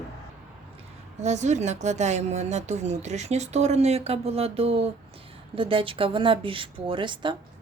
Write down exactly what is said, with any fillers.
Глазурь накладаємо на ту внутрішню сторону, яка була до додечка, вона більш пориста.